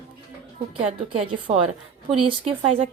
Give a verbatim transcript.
o que é do que é de fora. Por isso que faz